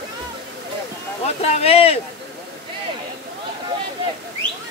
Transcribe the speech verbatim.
¡Otra vez!